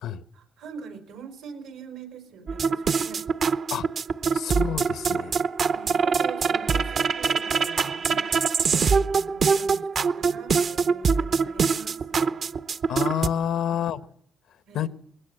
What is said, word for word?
はい。ハンガリーって温泉で有名ですよね、確かね。あ、そうですね。で、その温泉といえば、やはり日本食かなっていう思いもあります。ああ、なはい。